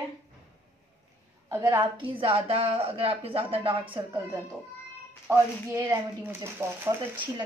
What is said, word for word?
अगर आपकी ज़्यादा अगर आपके ज़्यादा डार्क सर्कल्स हैं तो। और ये रेमेडी मुझे बहुत अच्छी लगी।